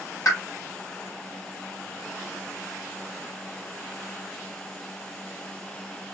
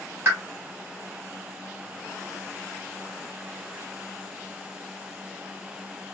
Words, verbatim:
(no speech)